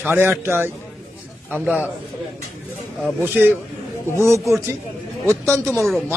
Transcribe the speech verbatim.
সাড়ে আটটায় আমরা বসে উপভোগ করছি, অত্যন্ত মনোরম।